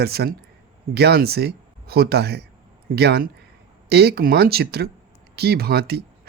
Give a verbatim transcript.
दर्शन ज्ञान से होता है। ज्ञान एक मानचित्र की भांति